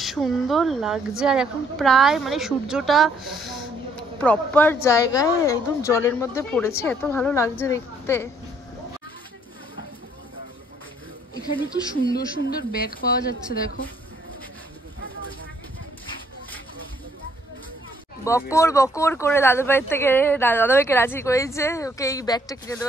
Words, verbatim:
সুন্দর লাগছে। আর এখন প্রায় মানে সূর্যটা প্রপার জায়গায় একদম জলের মধ্যে পড়েছে, এত ভালো লাগছে দেখতে। এখানে কি সুন্দর সুন্দর ব্যাগ পাওয়া যাচ্ছে দেখো। বকর বকর করে দাদু ভাইয়ের থেকে দাদু ভাইকে রাজি করেছে ওকে এই ব্যাগটা কিনে দেওয়া।